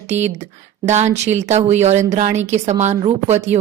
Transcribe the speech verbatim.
दानशीलता हुई और इंद्राणी के समान रूपवती